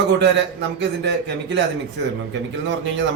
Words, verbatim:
കൂട്ടുകാരെ നമുക്ക് ഇതിന്റെ കെമിക്കൽ ആദ്യം മിക്സ് ചെയ്തിടണം. കെമിക്കൽ എന്ന് പറഞ്ഞു കഴിഞ്ഞാൽ